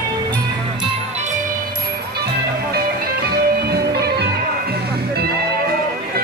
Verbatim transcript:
(no speech)